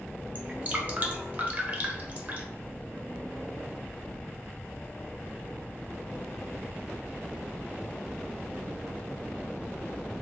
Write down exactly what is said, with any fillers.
(no speech)